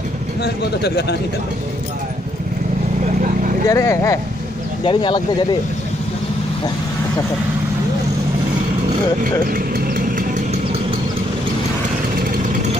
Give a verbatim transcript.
Mas foto dagangan. Jadi eh eh. Jadi nyalek deh jadi.